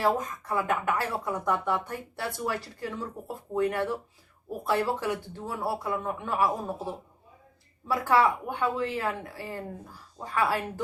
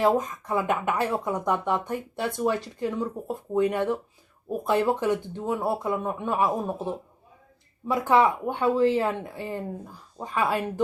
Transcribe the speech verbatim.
wax kala dhacdhacay oo kala daadaatay taas waa jirkeenu markuu qofku weynaado uu qaybo kala duwan oo kala nooc nooca u noqdo marka waxa weeyaan waxa ay